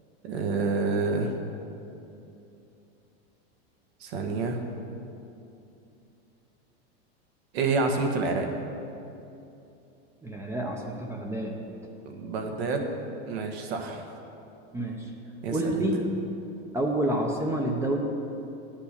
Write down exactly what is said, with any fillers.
آه ثانية. ايه هي عاصمة العراق؟ العراق عاصمتها بغداد. بغداد، ماشي صح. ماشي. قول اسأل انت. لي أول عاصمة للدولة.